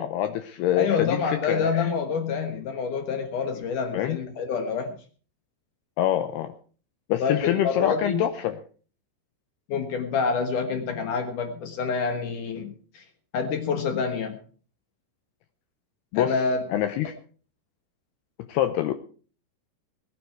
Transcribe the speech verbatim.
مع بعض ف... ايوه فدي طبعا، ده الفكره. ده ده موضوع تاني، ده موضوع تاني خالص بعيد عن فاهم. الفيلم حلو ولا وحش. اه اه. بس طيب الفيلم بصراحه المرة كان دي تحفه. ممكن بقى على ذوقك انت كان عاجبك، بس انا يعني هديك فرصة تانية. بص انا انا في اتفضل.